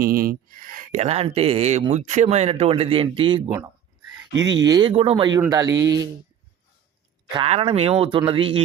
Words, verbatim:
ఎలా అంటే ముఖ్యమైనటువంటిది ఏంటి? గుణం. ఇది ఏ గుణం అయి ఉండాలి? కారణం ఏమవుతున్నది? ఈ